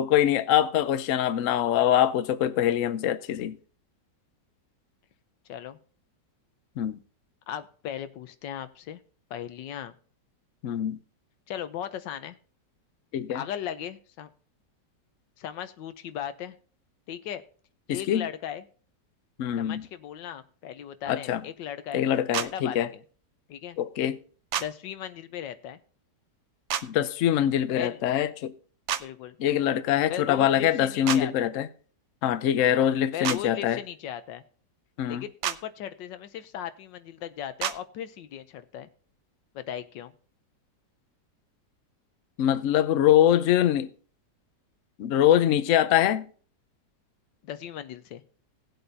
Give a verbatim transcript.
कोई नहीं, आपका क्वेश्चन आप बनाओ, अब आप पूछो कोई पहेली हमसे अच्छी सी। चलो हम्म। अब पहले पूछते हैं आपसे पहेलियां। हम्म। चलो बहुत आसान है। ठीक है। अगर लगे सम, समझ बूझ की बात है। ठीक है। एक किसकी? लड़का है, समझ हम्म। के बोलना, पहली बता रहे अच्छा, हैं। एक लड़का है, एक लड़का है, छोटा ठीक है। बालक है। ठीक है। ओके। दसवीं मंजिल पे रहता है। दसवीं मंजिल पे वह, रहता है छो... बिल्कुल। एक लड़का है, वह छोटा रोज बालक है, लिफ्ट से दसवीं नीचे मंजिल पे आता है। रहता है। हाँ ठीक है, रोज लिफ्ट वह से नीचे रोज आता लिफ्ट से है। नीचे आता है, हम्म। लेकिन ऊपर चढ़ते समय सिर्फ सातवीं मंजिल तक जाता है और फिर सीढ़ियां चढ़ता है। बताइए क्यों? मतलब रोज नि... रोज नीचे आता है। दसवीं मंजिल से